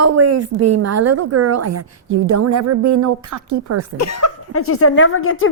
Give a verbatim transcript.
always be my little girl, and you don't ever be no cocky person. And she said, never get too